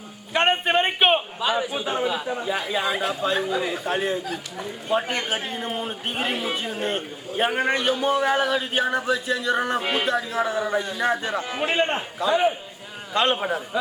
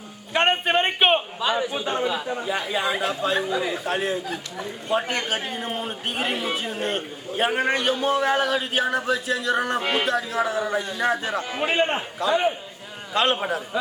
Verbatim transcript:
கடைசி வரைக்கும் ஏன்டாப்பா இவங்களுக்கு தலையாக்கி கொட்டையை கட்டின்னு மூணு டிகிரி முடிச்சுன்னு எங்கன்னா எம்மோ வேலை கட்டிட்டு ஏன்னா போய் செஞ்சிடறோம்னா கூத்தாடி கிடக்குறடா என்ன முடியலடா கவலைப்படாது.